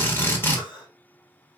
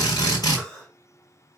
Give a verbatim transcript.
(no speech)